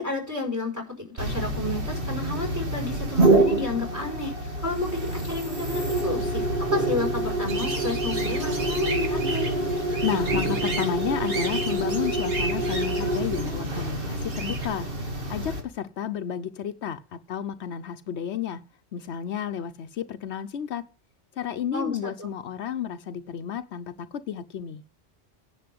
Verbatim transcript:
Ada tuh yang bilang takut ikut acara komunitas karena khawatir tradisi atau makanannya dianggap aneh. Kalau mau bikin acara yang benar-benar inklusif, apa sih langkah pertama supaya semua budaya masuk dihargai? Nah, langkah pertamanya adalah membangun suasana saling menghargai lewat komunikasi terbuka. Ajak peserta berbagi cerita atau makanan khas budayanya, misalnya lewat sesi perkenalan singkat. Cara ini Oh, bisa membuat tuh. semua orang merasa diterima tanpa takut dihakimi.